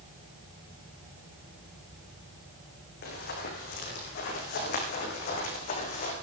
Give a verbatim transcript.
(no speech)